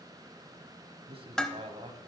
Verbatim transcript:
This is biological.